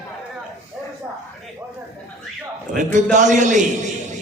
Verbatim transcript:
Repeat Dali Ali.